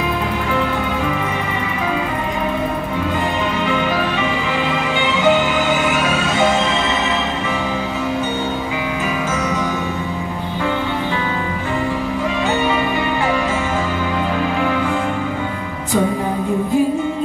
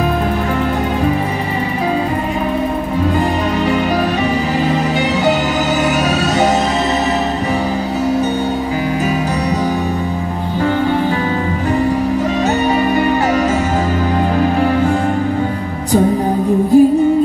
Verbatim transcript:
在那遙遠